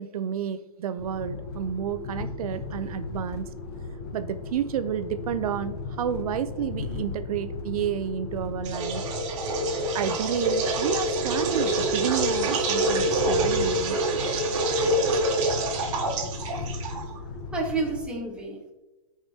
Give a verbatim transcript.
to make the world a more connected and advanced. But the future will depend on how wisely we integrate A I into our lives. I believe we are standing at the beginning of something extraordinary. I feel the same way.